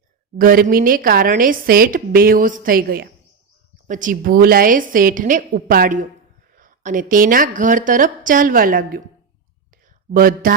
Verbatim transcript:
ગરમીને કારણે શેઠ બેહોશ થઈ ગયા. પછી ભોલાએ શેઠને ઉપાડ્યો અને તેના ઘર તરફ ચાલવા લાગ્યો. બધા